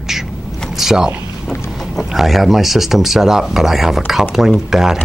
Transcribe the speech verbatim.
So I have my system set up, but I have a coupling that